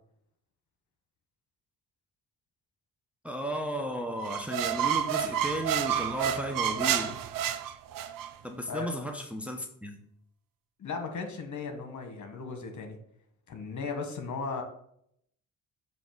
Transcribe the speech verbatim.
اه، عشان يعملوا له جزء تاني ويطلعوا رفاعي موجود. طب بس ده ما آه، ظهرش في المسلسل يعني. لا ما كانتش النية ان هم يعملوا جزء تاني، كان النية بس ان هو